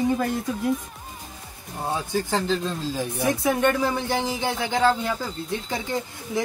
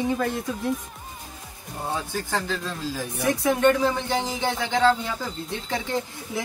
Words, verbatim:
भाई YouTube jeans six hundred में मिल जाएगी, सिक्स हंड्रेड में मिल जाएंगी गाइस। अगर आप यहाँ पे विजिट करके ले